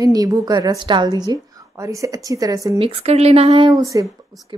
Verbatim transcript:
नींबू का रस डाल दीजिए और इसे अच्छी तरह से मिक्स कर लेना है। उसे उसके